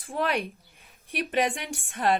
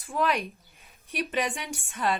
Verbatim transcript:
Why? He presents her